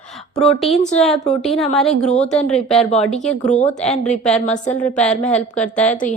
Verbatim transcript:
Proteins जो है, protein हमारे ग्रोथ एंड रिपेयर, बॉडी के growth and repair, muscle repair में हेल्प करता है। तो